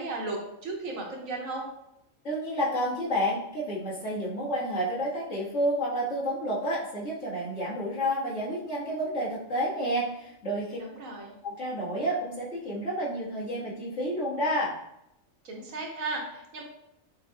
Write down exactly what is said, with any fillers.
à, luật trước khi mà kinh doanh không? Đương nhiên là cần chứ bạn, cái việc mà xây dựng mối quan hệ với đối tác địa phương hoặc là tư vấn luật á, sẽ giúp cho bạn giảm rủi ro và giải quyết nhanh cái vấn đề thực tế nè. Đôi khi Đúng rồi, cuộc trao đổi á, cũng sẽ tiết kiệm rất là nhiều thời gian và chi phí luôn đó. chính xác ha. Nhưng